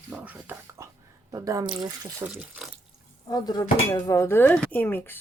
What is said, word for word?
Może tak, o. Dodamy jeszcze sobie odrobinę wody i miks.